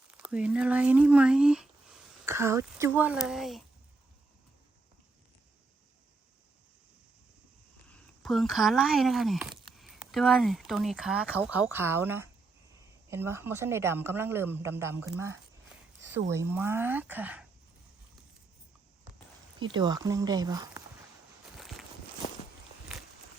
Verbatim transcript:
เห็นอะไรนี่ไหมขาวจั๊วเลยเพิงขาไล่นะคะนี่แต่ว่าตรงนี้ขาขาวขาวขาวนะเห็นปะมอสันได้ดำกำลังเริ่มดำดำขึ้นมาสวยมากค่ะพี่ดอกหนึ่งได้ปะ